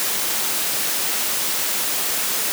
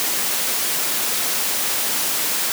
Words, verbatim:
(no speech)